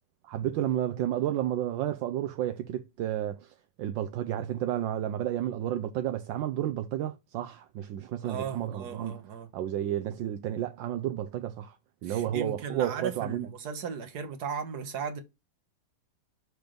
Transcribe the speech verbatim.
حبيته لما لما ادوار لما غير في ادواره شويه، فكره آه، البلطجي. عارف انت بقى لما لما بدا يعمل ادوار البلطجه، بس عمل دور البلطجه صح، مش مش مثلا زي اه محمد اه رمضان اه اه او زي الناس التاني، لا عمل دور بلطجه صح، اللي هو هو يمكن هو عارف واخواته عاملين. المسلسل الاخير بتاع عمرو سعد؟